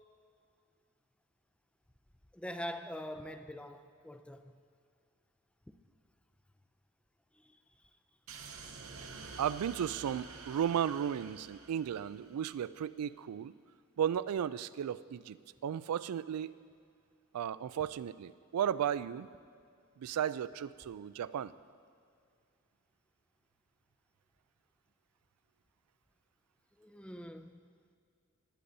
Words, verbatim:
They had uh, made belong with the I've been to some Roman ruins in England which were pretty cool, but nothing on the scale of Egypt. Unfortunately, uh, unfortunately. What about you? Besides your trip to Japan?